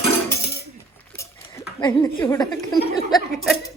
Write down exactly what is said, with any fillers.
എന്നെ ചൂടാക്കുന്നില്ല.